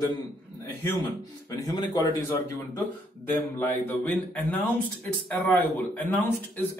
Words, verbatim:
than a human. When human qualities are given to them, like the wind announced its arrival. Announced is